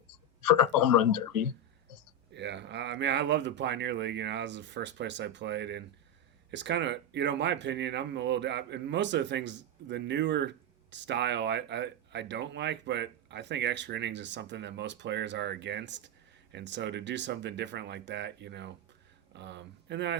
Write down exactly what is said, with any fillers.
for a home run derby. Yeah, I mean, I love the Pioneer League. You know, that was the first place I played, and it's kind of, you know, my opinion, I'm a little, and most of the things, the newer style, I, I, I don't like, but I think extra innings is something that most players are against, and so to do something different like that, you know, um, and then I